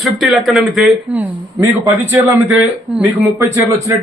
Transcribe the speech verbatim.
fifty లెక్కన అమ్మితే మీకు పది చీరలు అమ్మితే మీకు ముప్పై చీరలు వచ్చినట్టు